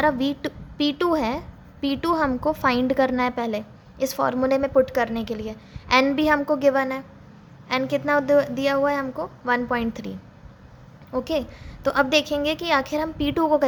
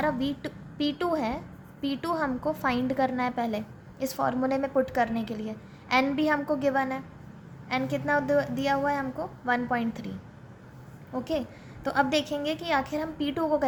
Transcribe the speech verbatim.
We to P to है, P to हमको find करना है पहले इस फॉर्मूले में पुट करने के लिए। एन भी हमको गिवन है, एन कितना दिया हुआ है हमको वन पॉइंट थ्री। ओके, तो अब देखेंगे कि आखिर हम पी टू को